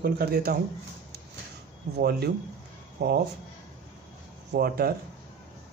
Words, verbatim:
equal कर देता हूँ वॉल्यूम ऑफ वाटर